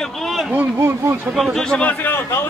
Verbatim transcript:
문, 문, 문, 잠깐만, 문 조심하세요. 잠깐만.